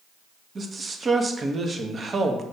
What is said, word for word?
This distress condition helped